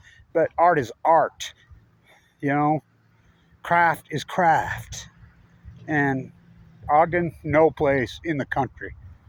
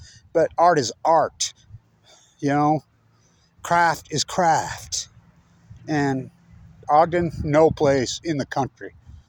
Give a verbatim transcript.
but art is art, you know? Craft is craft. And Ogden, no place in the country